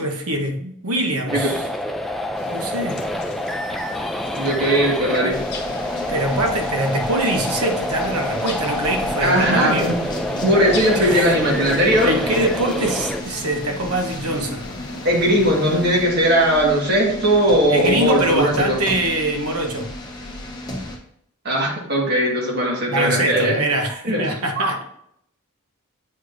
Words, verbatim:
prefiere? Williams. No sé. Yo creí en Ferrari. Pero aparte, te, te pone dieciséis, te da una respuesta, no creí que fuera ah, no, por eso yo estoy llegando en el anterior. ¿En qué deporte se destacó Magic Johnson? Es gringo, entonces tiene que ser a baloncesto o... Es gringo, pero bastante morocho. Ah, ok, entonces baloncesto. Baloncesto, mira.